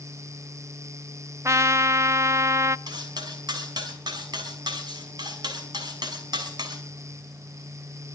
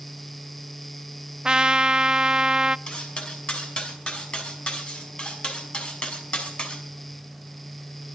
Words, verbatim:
(no speech)